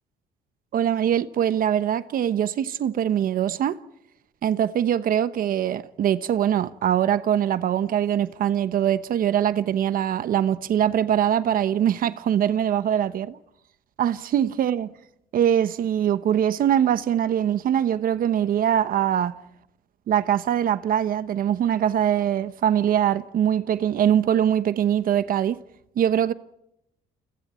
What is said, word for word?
Hola Maribel, pues la verdad que yo soy súper miedosa, entonces yo creo que, de hecho, bueno, ahora con el apagón que ha habido en España y todo esto, yo era la que tenía la, la mochila preparada para irme a esconderme debajo de la tierra. Así que eh, si ocurriese una invasión alienígena, yo creo que me iría a la casa de la playa. Tenemos una casa de- familiar muy pequeña, en un pueblo muy pequeñito de Cádiz. Yo creo que